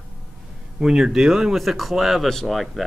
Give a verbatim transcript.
When you're dealing with a clevis like that,